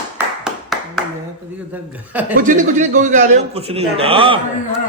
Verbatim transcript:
ਕੁਝ ਨਹੀਂ ਕੁਝ ਨਹੀਂ ਕੋਈ ਗਾ ਲਿਓ ਕੁਝ ਨਹੀਂ ਹੁੰਦਾ